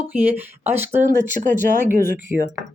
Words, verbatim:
çok iyi aşkların da çıkacağı gözüküyor.